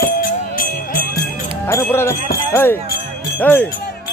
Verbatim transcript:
Ano brother? Hey, hey.